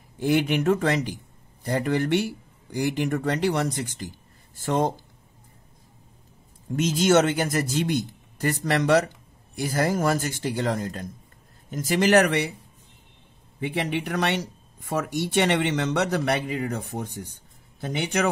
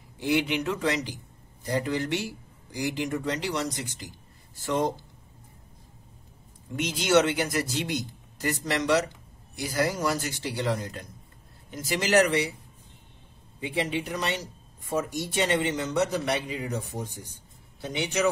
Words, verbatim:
eight into twenty. That will be eight into twenty, one hundred sixty. So B G, or we can say G B, this member is having one hundred sixty kilonewton. In similar way, we can determine for each and every member the magnitude of forces. The nature of